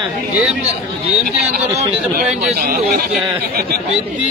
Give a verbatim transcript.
Game game అందరూ disappoint చేసింది.